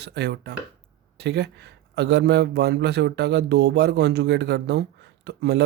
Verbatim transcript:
Aorta, ठीक है। अगर मैं वन प्लस एओर्टा का दो बार कॉन्जुगेट करता हूँ तो मतलब